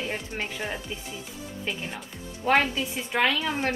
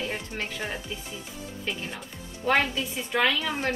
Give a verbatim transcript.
to make sure that this is thick enough. While this is drying, I'm going